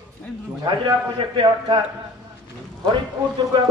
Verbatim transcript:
হাজিরা প্রজেক্টে অর্থাৎ ফরিদপুর দুর্গা